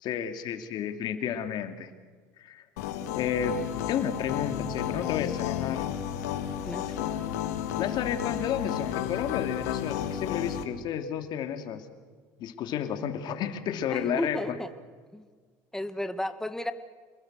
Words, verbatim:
sì, sì, sì, definitivamente. Eh, è una pregunta, cioè, pero no te voy a hacer enojar. ¿Las arepas de dónde son? ¿De Colombia o de Venezuela? Porque siempre he visto que ustedes dos tienen esas discusiones bastante fuertes sobre la arepa. Es verdad. Pues mira.